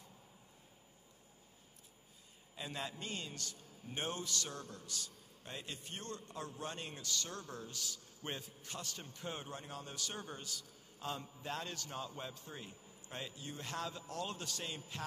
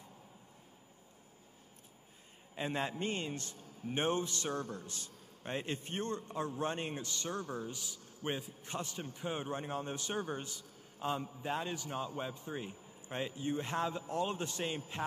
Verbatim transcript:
And that means no servers, right? If you are running servers with custom code running on those servers, um, that is not Web three, right? You have all of the same